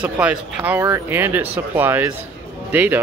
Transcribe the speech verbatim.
It supplies power and it supplies data.